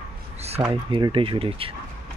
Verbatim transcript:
Sai Heritage Village.